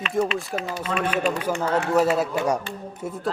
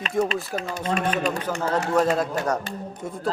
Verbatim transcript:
তৃতীয় পুরস্কার নশো অফিসার নগদ দু হাজার এক টাকা। চতুর্থ